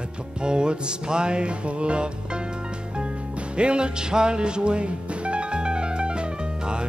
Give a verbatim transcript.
Let the poets pipe of love in their childish way.